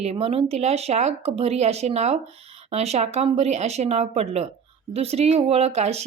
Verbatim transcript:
म्हणून तिला शाकंभरी असे नाव शाकांबरी असे नाव पडलं. दुसरी ओळख अशी